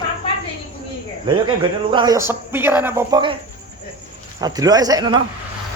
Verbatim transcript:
papan ini bengi kae. Lah ya kayak gene lurah ya sepi kan apa-apa kae. Ah delok ae sik nono.